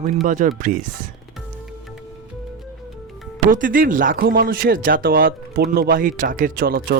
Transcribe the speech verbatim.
Aminbazar bridge. প্রতিদিন লাখো মানুষের যাতায়াত, পণ্যবাহী ট্রাকের চলাচল,